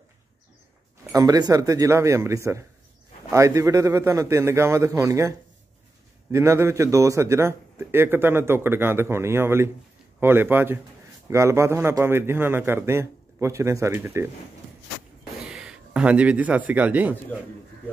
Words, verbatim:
ਅੰਮ੍ਰਿਤਸਰ ਤੇ ਜ਼ਿਲ੍ਹਾ ਵੀ ਅੰਮ੍ਰਿਤਸਰ। ਅੱਜ ਦੀ ਵੀਡੀਓ ਦੇ ਵਿੱਚ ਤੁਹਾਨੂੰ ਤਿੰਨ ਗਾਵਾਂ ਦਿਖਾਉਣੀਆਂ, ਜਿਨ੍ਹਾਂ ਦੇ ਵਿੱਚ ਦੋ ਸੱਜਣਾ ਤੇ ਇੱਕ ਤੁਹਾਨੂੰ ਤੋਕੜ ਗਾਂ ਦਿਖਾਉਣੀ ਆ ਵਾਲੀ ਹੌਲੇ ਭਾਅ 'ਚ। ਗੱਲਬਾਤ ਹੁਣ ਆਪਾਂ ਵੀਰ ਜੀ ਹੁਣਾਂ ਨਾਲ ਕਰਦੇ ਆਂ, ਪੁੱਛਦੇ ਆਂ ਸਾਰੀ ਡਿਟੇਲ। ਹਾਂਜੀ ਵੀਰ ਜੀ, ਸਤਿ ਸ਼੍ਰੀ ਅਕਾਲ ਜੀ।